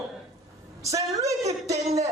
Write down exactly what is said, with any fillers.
C'est lui qui tenait